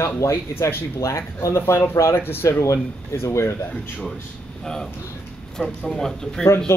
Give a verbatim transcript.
Not white, it's actually black on the final product, just so everyone is aware of that. Good choice. Uh, from, from what? The previous from the